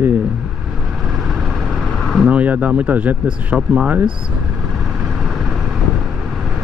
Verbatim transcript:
Não ia dar muita gente nesse shopping, mas